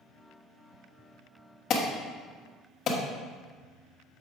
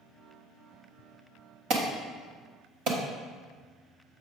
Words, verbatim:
(no speech)